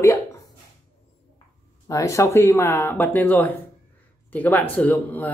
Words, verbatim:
điện. Đấy, sau khi mà bật lên rồi thì các bạn sử dụng